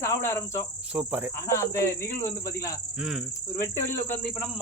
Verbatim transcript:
சாப்பிட ஆரம்பிச்சோம். சூப்பர். ஆனா அந்த நிகழ்வு வந்து பாத்தீங்களா ஒரு வெட்ட வெளியில உட்கார்ந்து இப்ப நம்ம